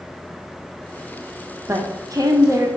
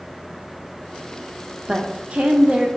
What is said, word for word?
But can there